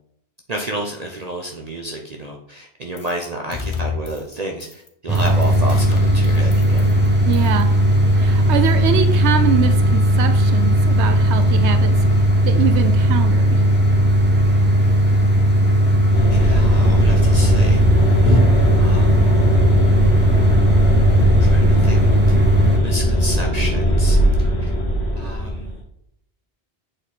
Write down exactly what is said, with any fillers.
Now, if you don't listen if you don't listen to music, you know, and your mind's not occupied with other things, you'll have all thoughts come into your head, you know? Yeah. Are there any common misconceptions about healthy habits that you've encountered? Yeah, I would have to say, um, trying to think, misconceptions. Um,